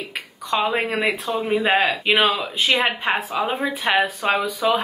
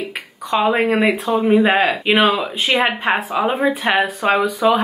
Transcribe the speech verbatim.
calling and they told me that, you know, she had passed all of her tests, so I was so happy.